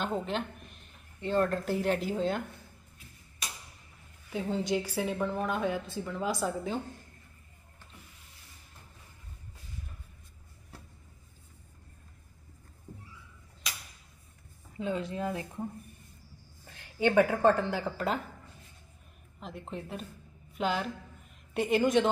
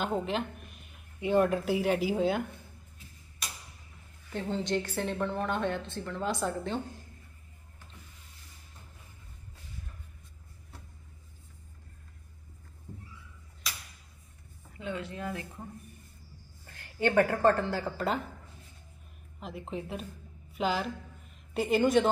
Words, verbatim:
हो गया, ये ऑर्डर ते ही रेडी होया। तो हुण जे किसी ने बनवाना होया तुसीं बनवा सकदे हो। लो जी आ देखो, ये बटर कॉटन का कपड़ा, आ देखो इधर फ्लावर, तो इनू जो